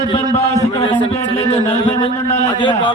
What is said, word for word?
నలభై మంది ఉండాలి.